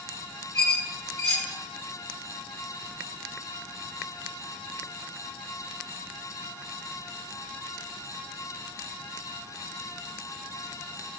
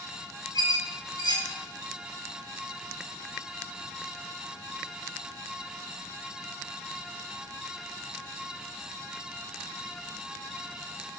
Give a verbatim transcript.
(no speech)